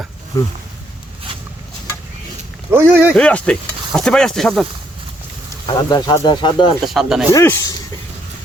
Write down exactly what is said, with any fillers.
ওই ওই ওই আসতে আসতে ভাই আসতে সাবধান সাবধান সাবধান সাবধান সাবধানে